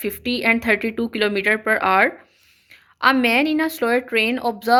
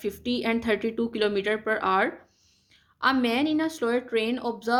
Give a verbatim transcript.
fifty and thirty-two kilometers per hour. A man in a slower train observed